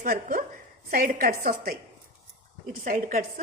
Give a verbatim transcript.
వరకు side cuts వస్తాయి. ఇటు సైడ్ కట్స్